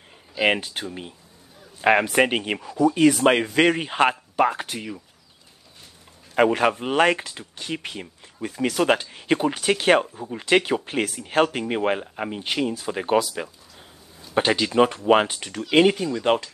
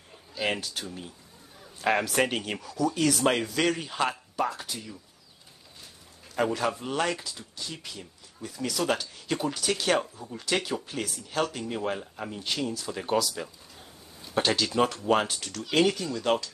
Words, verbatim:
and to me. I am sending him, who is my very heart, back to you. I would have liked to keep him with me so that he could take care, he could take your place in helping me while I'm in chains for the gospel. But I did not want to do anything without